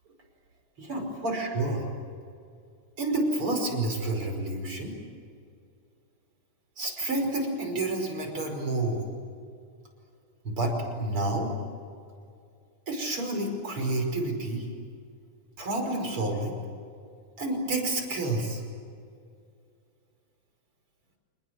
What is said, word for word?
Yeah, for sure. In the first industrial revolution, strength and endurance mattered more. But now, it's surely creativity, problem solving, and tech skills.